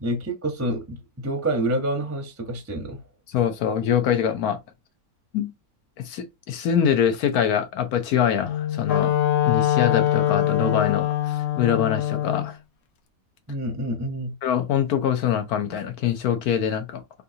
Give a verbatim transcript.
え、結構そう、業界の裏側の話とかしてんの？そうそう、業界とか、まあ、す住んでる世界がやっぱ違うやん。その、西アダブとか、あとドバイの裏話とか、うんうんこれは本当か嘘なのかみたいな検証系でなんか